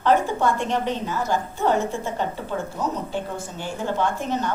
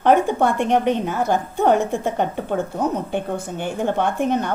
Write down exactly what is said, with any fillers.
அடுத்து பார்த்தீங்க அப்படின்னா ரத்த அழுத்தத்தை கட்டுப்படுத்தும் முட்டைக்கோசுங்க. இதில் பார்த்தீங்கன்னா